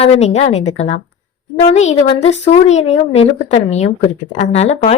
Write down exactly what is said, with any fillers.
அதை நீங்க அணிந்துக்கலாம். இன்னொன்னு இது வந்து சூரியனையும் நெருப்புத்தன்மையும் குறிக்குது. அதனால